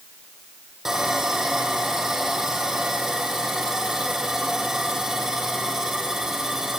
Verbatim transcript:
(no speech)